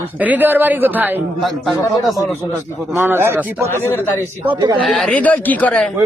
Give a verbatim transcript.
হৃদয়ের বাড়ি কোথায়? হৃদয় কি করে?